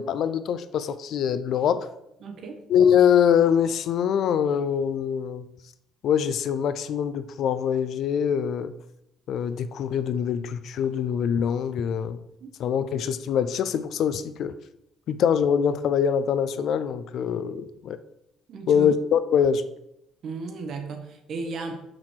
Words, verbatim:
Pas mal de temps que je suis pas sorti euh, de l'Europe. Ok. Mais, euh, mais sinon, euh, ouais, j'essaie au maximum de pouvoir voyager, euh, euh, découvrir de nouvelles cultures, de nouvelles langues. euh. c'est vraiment quelque chose qui m'attire. C'est pour ça aussi que plus tard, j'aimerais bien travailler à l'international. Donc, euh, ouais. Mm, Ouais, Tu ouais, veux... j'adore le voyage. Mm, d'accord. Et il y a un